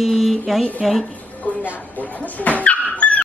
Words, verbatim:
はいはい。